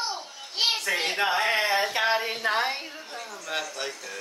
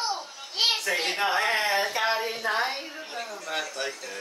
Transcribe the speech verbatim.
Say no, I've got it nice.